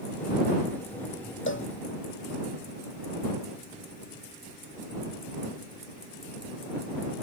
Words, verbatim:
(no speech)